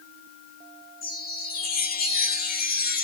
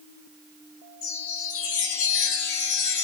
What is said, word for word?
(no speech)